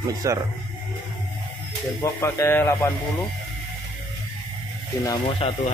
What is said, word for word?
mixer. Gearbox pakai delapan puluh, dinamo satu